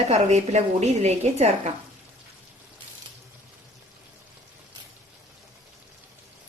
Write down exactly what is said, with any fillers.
കറിവേപ്പില കൂടി ഇതിലേക്ക് ചേർക്കാം.